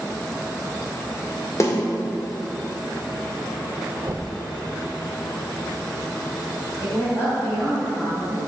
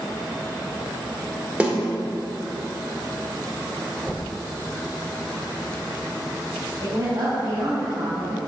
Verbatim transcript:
They went up beyond the common